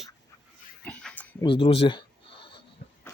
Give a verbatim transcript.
Ось, друзі,